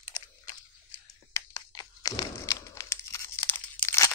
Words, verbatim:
(no speech)